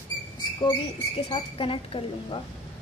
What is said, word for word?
इसको भी इसके साथ कनेक्ट कर लूँगा।